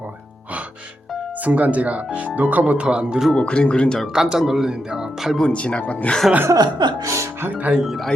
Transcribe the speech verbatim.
어, 어, 순간 제가 녹화 버튼 안 누르고 그림 그린 줄 알고 깜짝 놀랐는데 어, 팔 분 지났거든요. 아, 다행이다.